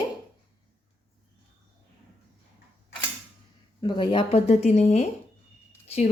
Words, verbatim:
बघा या पद्धतीने हे